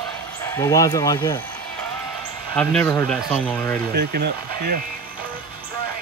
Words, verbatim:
But why is it like that? I've never heard that song on the radio. Picking up, yeah.